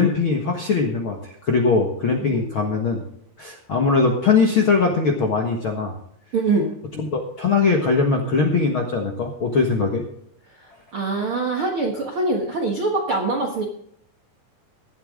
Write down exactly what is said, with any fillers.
글램핑이 확실히 있는 것 같아. 그리고 글램핑 가면은 아무래도 편의시설 같은 게 더 많이 있잖아. 응, 좀 더 편하게 가려면 글램핑이 낫지 않을까? 어떻게 생각해? 아, 하긴, 그, 하긴, 한 이 주밖에 안 남았으니